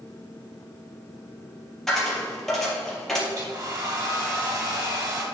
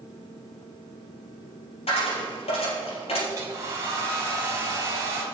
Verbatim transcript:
(no speech)